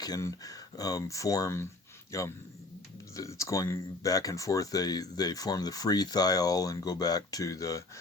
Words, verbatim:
can um, form, um, it's going back and forth. They they form the free thiol and go back to the